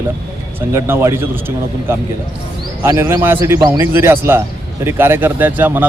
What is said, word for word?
संघटना वाढीच्या दृष्टिकोनातून काम केलं. हा निर्णय माझ्यासाठी भावनिक जरी असला तरी कार्यकर्त्याच्या मनात